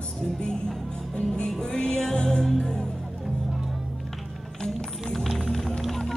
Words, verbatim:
To be when we were younger and free.